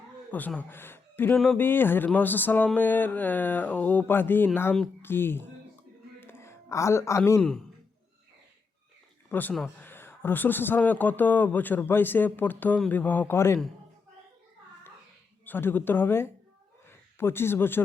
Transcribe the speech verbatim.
প্রশ্ন, প্রিয় নবী হযরত মুহাম্মদ সাল্লামের উপাধি নাম কি? আল আমিন। প্রশ্ন, রাসূল সাল্লাল্লাহু কত বছর বয়সে প্রথম বিবাহ করেন? সঠিক উত্তর হবে পঁচিশ বছর